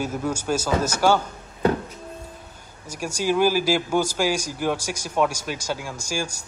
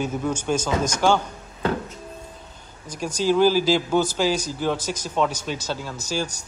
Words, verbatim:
The boot space on this car. As you can see, really deep boot space. You got sixty forty split setting on the seats.